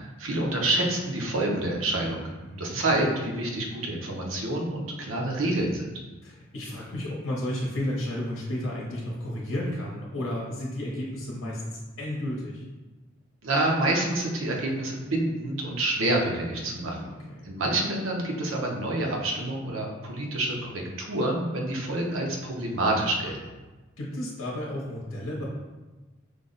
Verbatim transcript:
Viele unterschätzen die Folgen der Entscheidung. Das zeigt, wie wichtig gute Informationen und klare Regeln sind. Ich frage mich, ob man solche Fehlentscheidungen später eigentlich noch korrigieren kann oder sind die Ergebnisse meistens endgültig? Na, meistens sind die Ergebnisse bindend und schwer rückgängig zu machen. Okay. In manchen Ländern gibt es aber neue Abstimmungen oder politische Korrekturen, wenn die Folgen als problematisch gelten. Gibt es dabei auch Modelle,